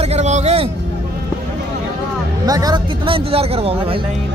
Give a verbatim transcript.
करवाओगे? मैं कह रहा हूँ कितना इंतजार करवाओगे भाई?